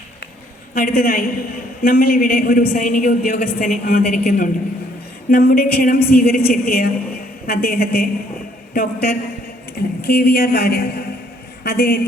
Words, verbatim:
അടുത്തതായി നമ്മളിവിടെ ഒരു സൈനിക ഉദ്യോഗസ്ഥനെ ആദരിക്കുന്നുണ്ട്. നമ്മുടെ ക്ഷണം സ്വീകരിച്ചെത്തിയ അദ്ദേഹത്തെ doctor K V R Warrier അദ്ദേഹത്തെ